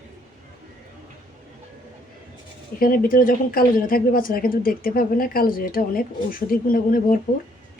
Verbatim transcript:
এখানে ভিতরে যখন কালো জিরা থাকবে বাচ্চারা কিন্তু দেখতে পাবে না। কালো জিরাটা অনেক ঔষধি গুণাগুণে ভরপুর।